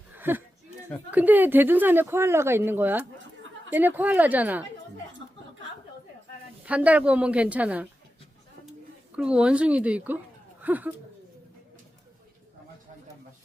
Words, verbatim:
근데 대둔산에 코알라가 있는 거야? 얘네 코알라잖아. 반 달고 오면 괜찮아. 그리고 원숭이도 있고.